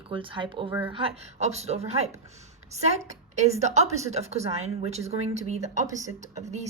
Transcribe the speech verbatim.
equals hype over hype, opposite over hype. Sec is the opposite of cosine, which is going to be the opposite of these